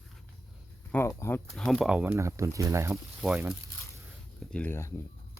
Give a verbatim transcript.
เขาเขาเขาเอามันนะครับต้นที่อะไรเขาปล่อยมันก็ที่เหลือนี่